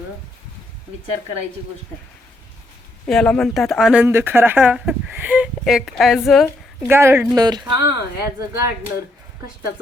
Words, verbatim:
विचार करायची गोष्ट आहे. याला म्हणतात आनंद खरा. एक ॲज अ गार्डनर. हा ॲज अ गार्डनर कष्टाचं